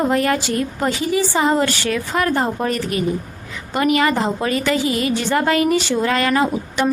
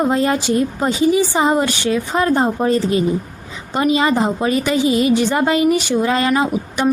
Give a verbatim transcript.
वयाची पहिली सहा वर्षे फार धावपळीत गेली, पण या धावपळीतही जिजाबाईंनी शिवरायांना उत्तम